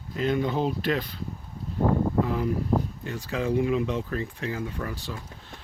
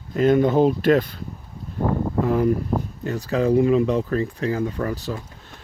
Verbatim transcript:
and the whole diff. Um, and it's got an aluminum bell crank thing on the front, so